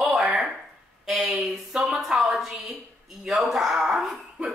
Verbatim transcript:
or a somatology yoga